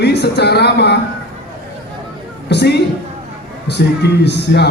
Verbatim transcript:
Secara apa? Besi, psikis ya.